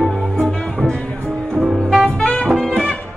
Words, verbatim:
(no speech)